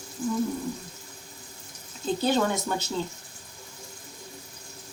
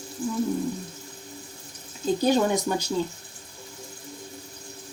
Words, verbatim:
М-м-м. Які ж вони смачні.